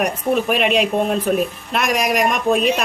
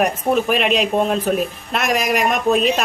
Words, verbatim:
ஸ்கூலுக்கு போய் ரெடி ஆகி போங்கன்னு சொல்லி நாங்கள் வேக வேகமாக போய்